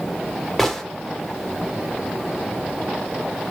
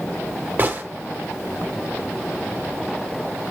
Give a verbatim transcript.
(no speech)